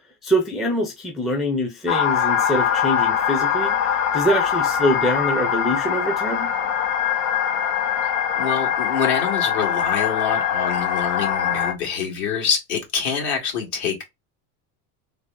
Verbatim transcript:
So if the animals keep learning new things instead of changing physically, does that actually slow down their evolution over time? Well, when animals rely a lot on learning new behaviors, it can actually take